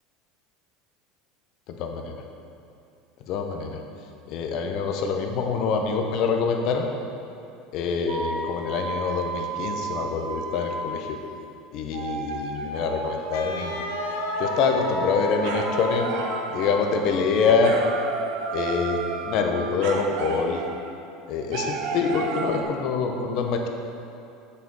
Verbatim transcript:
De todas maneras, de todas maneras. Eh, a mí me pasó lo mismo, unos amigos me lo recomendaron, eh, como en el año dos mil quince, me acuerdo que estaba en el colegio, y me la recomendaron. Y yo estaba acostumbrado a ver animes shonen, digamos, de pelea, eh, Naruto, Dragon Ball, eh, ese tipo que uno ve cuando, cuando es más chico.